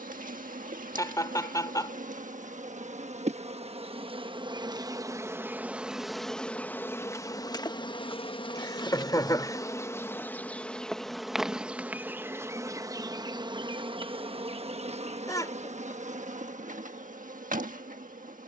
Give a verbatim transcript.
Ha ha ha ha ha.